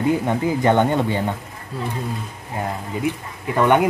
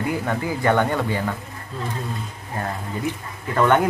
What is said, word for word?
jadi nanti jalannya lebih enak. Hmm. Ya, jadi kita ulangi